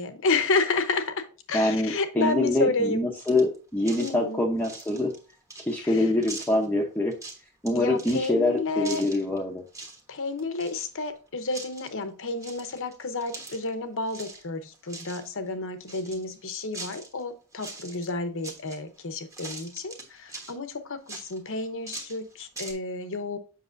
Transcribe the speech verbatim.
Yani Ben bir peynirle sorayım. nasıl yeni tat kombinasyonu keşfedebilirim falan diye böyle. Ya, Umarım iyi şeyler peynirle denk gelir bu arada. peynirle, işte, üzerine yani, peyniri mesela kızartıp üzerine bal döküyoruz burada. Saganaki dediğimiz bir şey var. O tatlı, güzel bir, eee, keşif benim için. Ama çok haklısın. Peynir, süt, eee, yoğurt